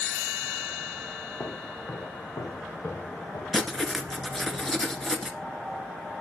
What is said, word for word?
(no speech)